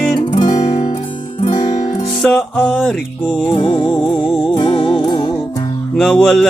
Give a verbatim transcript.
sa ari ko nga wala